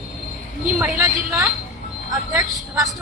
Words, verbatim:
मी महिला जिल्हा अध्यक्ष राष्ट्र